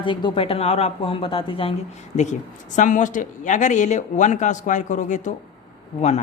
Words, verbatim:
एक दो पैटर्न और आपको हम बताते जाएंगे। देखिए सम मोस्ट, अगर एल वन का स्क्वायर करोगे तो वन